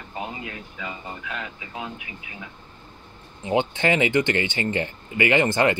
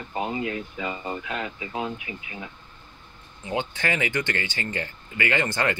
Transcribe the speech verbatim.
講嘢嘅時候睇下對方清唔清啦。我聽你都幾清嘅，你而家用手嚟點？